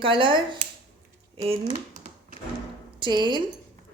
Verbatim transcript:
color in tail